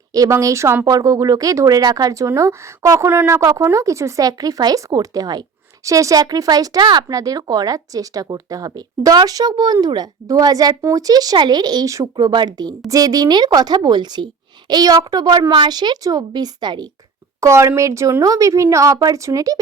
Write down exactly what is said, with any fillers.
এবং এই সম্পর্কগুলোকে ধরে রাখার জন্য কখনো না কখনো কিছু স্যাক্রিফাইস করতে হয়। সেই স্যাক্রিফাইসটা আপনাদেরও করার চেষ্টা করতে হবে। দর্শক বন্ধুরা, দু হাজার পঁচিশ সালের এই শুক্রবার দিন, যে দিনের কথা বলছি, এই অক্টোবর মাসের চব্বিশ তারিখ, কর্মের জন্য বিভিন্ন অপরচুনিটি